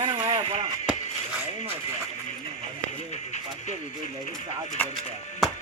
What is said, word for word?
போலாம் பத்து இது சாப்பிட்டு